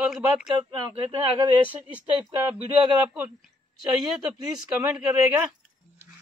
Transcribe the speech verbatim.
और बात कर कहते हैं अगर ऐसे इस टाइप का वीडियो अगर आपको चाहिए तो प्लीज़ कमेंट करिएगा।